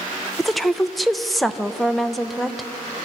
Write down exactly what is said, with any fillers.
It's a trifle too subtle for a man's intellect.